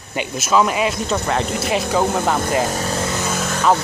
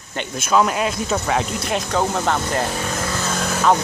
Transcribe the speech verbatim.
Nee, we schamen erg niet dat we uit Utrecht komen, want uh, al